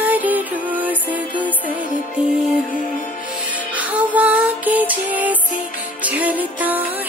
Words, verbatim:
हर रोज गुजरती हूँ हवा के जैसे चलता